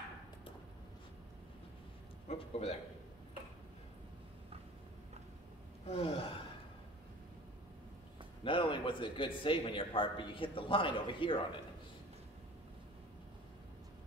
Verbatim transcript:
Whoop, over there. Not only was it a good save on your part, but you hit the line over here on it.